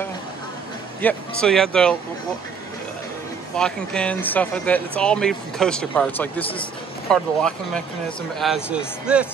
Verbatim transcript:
Yep, so you have the locking pins, stuff like that. It's all made from coaster parts. Like this is part of the locking mechanism, as is this.